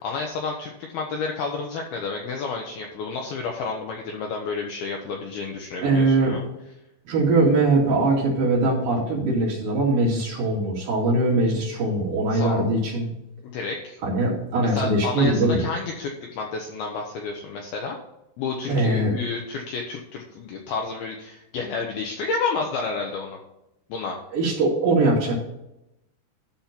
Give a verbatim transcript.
Anayasadan Türklük maddeleri kaldırılacak ne demek? Ne zaman için yapılıyor? Bu nasıl bir referanduma gidilmeden böyle bir şey yapılabileceğini düşünebiliyorsun Ee, ya? Çünkü M H P, A K P ve DEM Parti birleştiği zaman meclis çoğunluğu sağlanıyor ve meclis çoğunluğu onay Sa verdiği için direkt. hani anayasa Mesela değişikliği anayasadaki uygulanıyor. hangi Türklük maddesinden bahsediyorsun mesela? Bu Türkiye, Ee, e, Türkiye Türk Türk tarzı böyle genel bir değişiklik yapamazlar herhalde onu. Buna. işte onu yapacak.